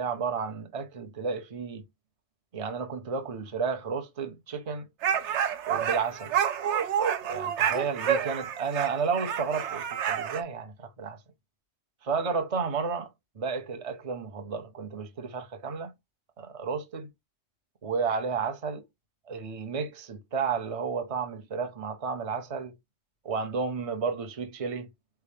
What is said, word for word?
هي عبارة عن أكل تلاقي فيه، يعني أنا كنت باكل فراخ روستد تشيكن بالعسل. يعني تخيل دي كانت، أنا أنا الأول استغربت قلت طب إزاي يعني فراخ بالعسل؟ فجربتها مرة بقت الأكلة المفضلة. كنت بشتري فرخة كاملة روستد وعليها عسل، الميكس بتاع اللي هو طعم الفراخ مع طعم العسل، وعندهم برضو سويت شيلي